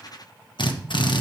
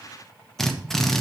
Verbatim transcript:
(no speech)